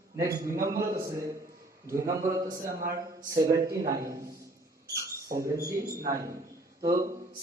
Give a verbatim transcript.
next দুই নম্বৰত আছে দুই নম্বৰত আছে আমাৰ সেভেন্টি নাইন সেভেন্টি নাইন তো